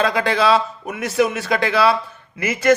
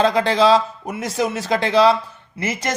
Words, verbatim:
कटेगा, उन्नीस से उन्नीस कटेगा, नीचे